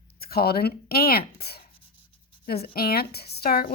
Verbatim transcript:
It's called an ant. Does ant start with